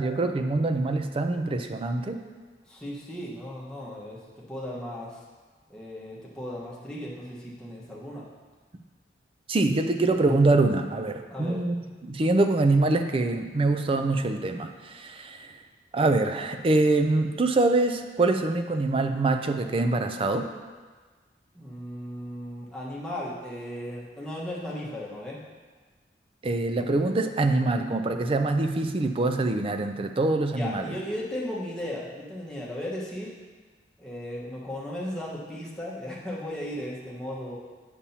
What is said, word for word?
Yo creo que el mundo animal es tan impresionante. Sí, sí, no, no, es- te puedo dar más, eh, te puedo dar más trivias, no sé si tienes alguna. Sí, yo te quiero preguntar una. A ver, A ver, mm, siguiendo con animales que me ha gustado mucho el tema. A ver, em, ¿tú sabes cuál es el único animal macho que queda embarazado? mm, animal, eh, no, no es mamífero, ¿no? ¿Eh? Eh, la pregunta es animal, como para que sea más difícil y puedas adivinar entre todos los Ya, yo, animales. yo tengo mi idea, yo tengo mi idea, la voy a decir, eh, no- como no me estás dando pista, ya voy a ir a este modo,